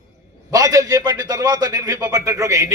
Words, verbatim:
బాధ్యతలు చేపట్టిన తర్వాత నిర్వహింపబడ్డటువంటి